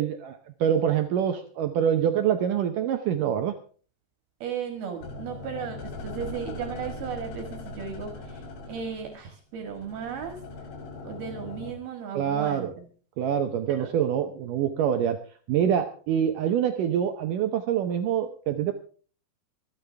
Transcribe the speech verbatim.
Pero, por ejemplo, s- pero el Joker la tienes ahorita en Netflix, ¿no, verdad? Eh, no, no, pero entonces sí, ya me la he visto varias veces y yo digo, eh, ay, pero más de lo mismo no aguanta. Claro, claro, te entiendo, Pero sí, uno, uno busca variar. Mira, y hay una que yo, a mí me pasa lo mismo que a ti te